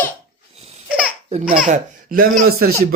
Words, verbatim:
እናታ ለምን ወሰድሽ?